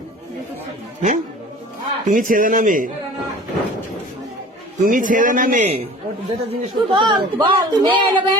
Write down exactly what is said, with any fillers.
হ্যাঁ তুমি ছেলে না মেয়ে? তুমি ছেলে না মেয়ে?